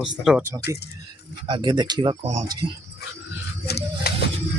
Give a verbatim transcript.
अवस्था अच्छा आगे देखा कौन अच्छी।